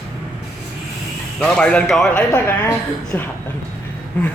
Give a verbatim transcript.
Rồi bày lên coi, lấy tay ra.